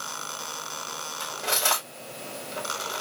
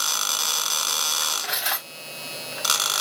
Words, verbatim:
(no speech)